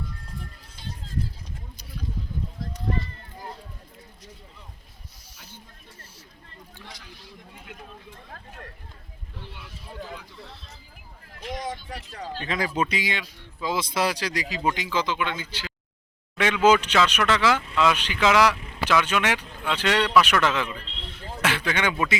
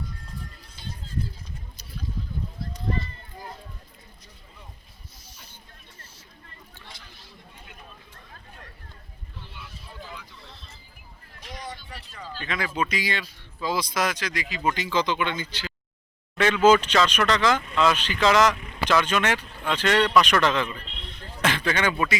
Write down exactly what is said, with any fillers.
এখানে বোটিং এর ব্যবস্থা আছে, দেখি বোটিং কত করে নিচ্ছে। প্যাডেল বোট চারশো টাকা আর শিকারা চারজনের আছে পাঁচশো টাকা করে। তো এখানে বোটিং